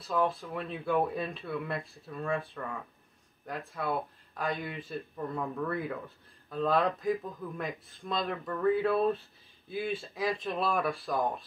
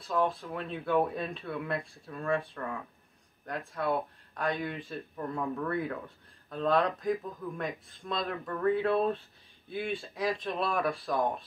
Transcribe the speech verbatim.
also when you go into a Mexican restaurant. That's how I use it for my burritos. A lot of people who make smothered burritos use enchilada sauce.